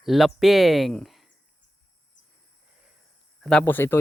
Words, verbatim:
laping. Tapos ito